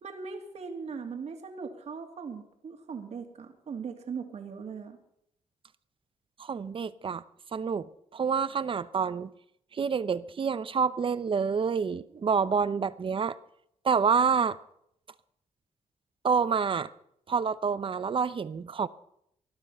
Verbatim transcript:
มันไม่ฟินอ่ะมันไม่สนุกเท่าของของเด็กอ่ะของเด็กสนุกกว่าเยอะเลยอ่ะของเด็กอะสนุกเพราะว่าขนาดตอนพี่เด็กๆพี่ยังชอบเล่นเลยบ่อบอลแบบเนี้ยแต่ว่าโตมาพอเราโตมาแล้วเราเห็นของ